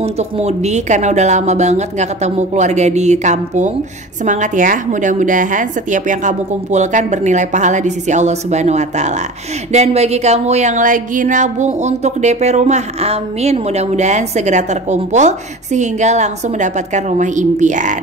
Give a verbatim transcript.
untuk mudik karena udah lama banget nggak ketemu keluarga di kampung. Semangat ya, mudah-mudahan setiap yang kamu kumpulkan bernilai pahala di sisi Allah Subhanahu wa Ta'ala. Dan bagi kamu yang lagi nabung untuk D P rumah, amin, mudah-mudahan segera terkumpul sehingga langsung mendapatkan rumah impian.